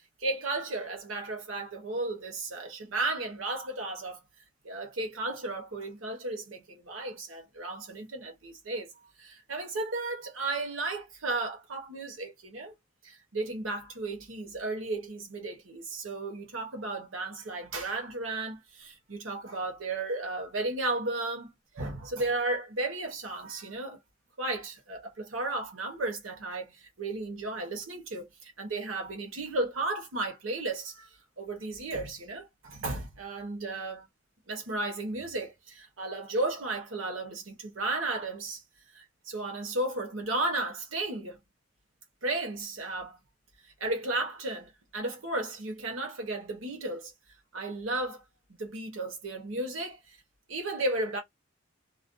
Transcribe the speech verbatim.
Cake culture, as a matter of fact, the whole this uh, shebang and razzmatazz of uh, K culture or Korean culture is making vibes and rounds on internet these days. Having said that, I like uh, pop music, you know, dating back to eighties, early eighties, mid eighties. So you talk about bands like Duran Duran, you talk about their uh, wedding album. So there are bevy of songs, you know, quite a, a plethora of numbers that I really enjoy listening to, and they have been integral part of my playlists over these years, you know, and uh, mesmerizing music. I love George Michael. I love listening to Brian Adams, so on and so forth. Madonna, Sting, Prince, uh, Eric Clapton, and of course, you cannot forget the Beatles. I love the Beatles, their music. Even they were a